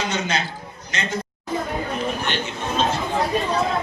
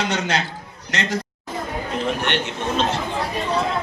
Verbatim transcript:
நேற்று